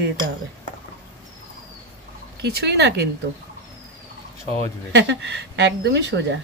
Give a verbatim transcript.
দিতে হবে, কিছুই না কিন্তু সহজ, একদমই সোজা।